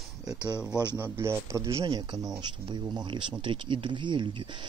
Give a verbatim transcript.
Это важно для продвижения канала, чтобы его могли смотреть и другие люди.